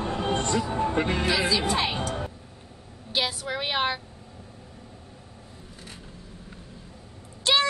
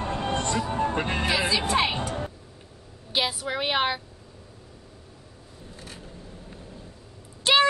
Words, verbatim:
Zip tight. Guess where we are?